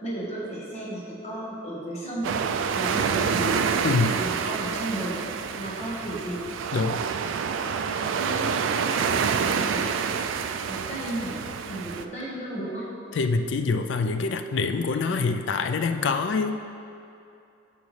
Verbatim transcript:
Bây giờ tôi phải xem là cái con ở dưới sông ấy, là như thế nào nhá, Ừm. còn con ở trong bờ ấy là con kiểu gì? Đúng. Phía Tây nhỉ? Hình như phía Tây luôn đâu, đúng không? Thì mình chỉ dựa vào những cái đặc điểm của nó hiện tại nó đang có ấy.